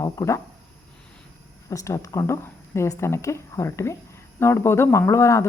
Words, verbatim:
ನಾವು ಕೂಡ ಫಸ್ಟ್ ಹತ್ಕೊಂಡು ದೇವಸ್ಥಾನಕ್ಕೆ ಹೊರಟ್ವಿ. ನೋಡ್ಬೋದು ಮಂಗಳವಾರ ಆದರೂ